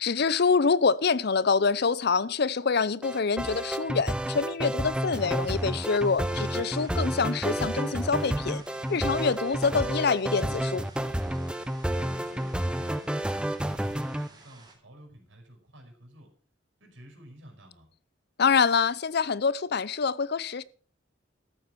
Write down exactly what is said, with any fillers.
纸质书如果变成了高端收藏，确实会让一部分人觉得疏远，全民阅读的氛围容易被削弱。纸质书更像是象征性消费品，日常阅读则更依赖于电子书。潮流品牌的这个跨界合作，对纸质书影响大吗？当然了，现在很多出版社会和时